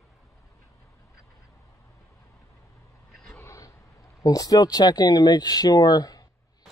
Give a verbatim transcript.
And still checking to make sure